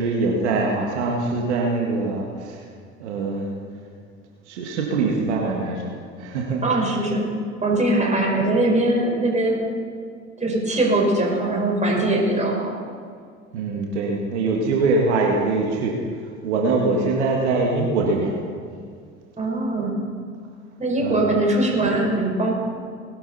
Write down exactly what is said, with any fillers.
也在，好像是在那个，呃，是是布里斯班吧，应该是。啊，是是，黄金海岸，我在那边那边就是气候比较好，然后环境也比较好。嗯，对，那有机会的话也可以去。我呢，我现在在英国这边。哦，那英国感觉出去玩很方